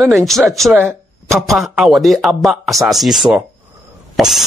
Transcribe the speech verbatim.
ne nkyerɛkyerɛ papa a wɔde aba asase so